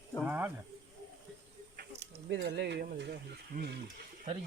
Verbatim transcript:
હા ને બે લેવી એમ જ હમ સરી